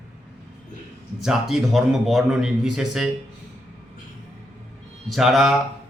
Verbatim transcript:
জাতি ধর্ম বর্ণ নির্বিশেষে যারা